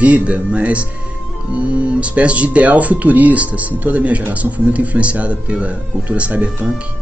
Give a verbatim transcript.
vida, mas uma espécie de ideal futurista, assim. Toda a minha geração foi muito influenciada pela cultura cyberpunk.